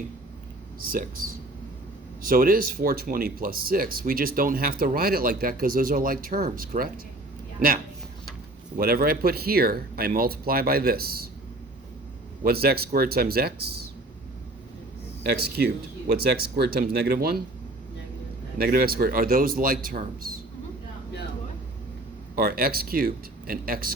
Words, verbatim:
six. So it is four twenty plus six. We just don't have to write it like that because those are like terms, correct? Yeah. Now, whatever I put here, I multiply by this. What's x squared times x? X cubed. What's x squared times negative one? Negative, negative x squared. Are those like terms? No. Are x cubed and x